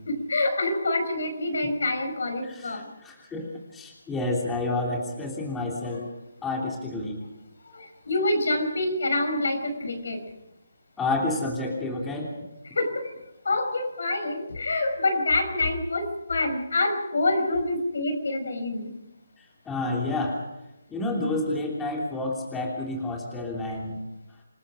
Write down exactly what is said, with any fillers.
Unfortunately, the entire college saw. Yes, I was expressing myself artistically. You were jumping around like a cricket. Art is subjective, okay? Okay, fine. But that night was fun. Our whole group stayed till the end. Ah, yeah. You know those late night walks back to the hostel, man.